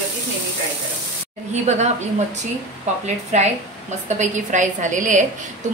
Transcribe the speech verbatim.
नेहमी ट्राय करा. ही बघा आपली मच्छी पॉपलेट फ्राय मस्तपैकी फ्राय झालेले आहेत.